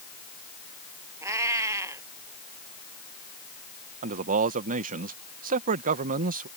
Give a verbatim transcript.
Under the laws of nations, separate governments